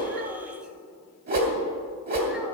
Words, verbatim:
(no speech)